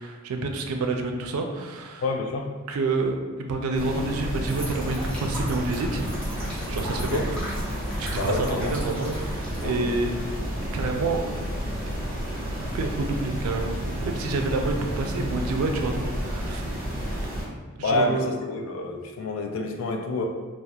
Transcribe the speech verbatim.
j'aime bien tout ce qui est management, tout ça. Ouais, bien sûr. Que il me regardait droit dans les yeux, il m'a dit ouais, t'as la moyenne de principe, mais on hésite. Genre, ça se fait pas. Je sais pas, ça t'en fait pas. Et carrément, fait au double, carrément. Même si j'avais la moyenne pour passer, ils m'ont dit ouais, tu vois. Ouais, mais ça c'est cool. Tu tombes dans un établissement et tout.